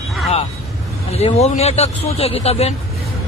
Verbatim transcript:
હા, અને જે હોમ નેટવર્ક શું છે ગીતાબેન?